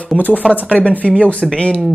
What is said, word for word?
ومتوفره تقريبا في مية وسبعين